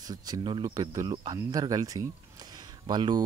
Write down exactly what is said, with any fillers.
చిన్నోళ్ళు పెద్దోళ్ళు అందరు కలిసి వాళ్ళు